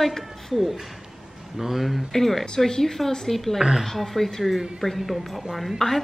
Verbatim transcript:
like four. No. Anyway, so Hugh fell asleep like halfway through Breaking Dawn part one. I